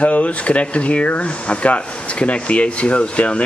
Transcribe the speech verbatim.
hose connected here. I've got to connect the A C hose down there.